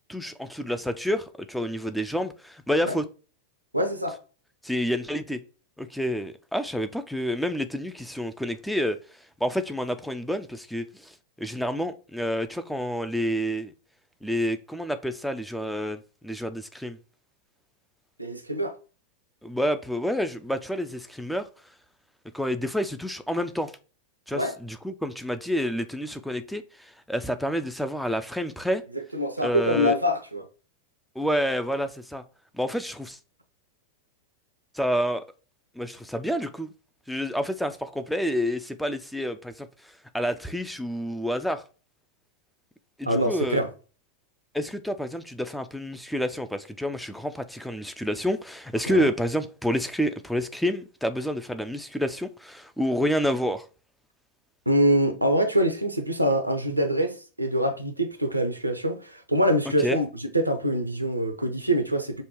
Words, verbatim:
touche en dessous de la ceinture, tu vois, au niveau des jambes, bah il y a Ouais, faute. ouais, c'est ça. C'est, il y a une qualité. Ok. Ah, je savais pas que même les tenues qui sont connectées, euh, bah en fait, tu m'en apprends une bonne parce que généralement, euh, tu vois, quand les, les, comment on appelle ça, les joueurs, euh, les joueurs d'escrime? Les screamers. Ouais, peu- ouais, je- bah tu vois, les escrimeurs, quand, des fois, ils se touchent en même temps. Tu vois, Ouais, c- du coup, comme tu m'as dit, les tenues sont connectées, euh, ça permet de savoir à la frame près. exactement. C'est un peu comme la euh, V A R, tu vois. ouais, voilà, c'est ça. Bah en fait, je trouve ça, moi, je trouve ça bien du coup. Je- en fait, c'est un sport complet et c'est pas laissé, euh, par exemple, à la triche ou au hasard. Et Ah du non, coup, c'est euh, clair. est-ce que toi, par exemple, tu dois faire un peu de musculation? Parce que tu vois, moi, je suis grand pratiquant de musculation. Est-ce que, euh, Ouais. par exemple, pour l'escrime, pour l'escrime, t'as besoin de faire de la musculation ou rien à voir? Hum, en vrai, tu vois, l'escrime, c'est plus un, un jeu d'adresse et de rapidité plutôt que la musculation. Pour moi, la Ok. musculation, j'ai peut-être un peu une vision euh, codifiée, mais tu vois, c'est plus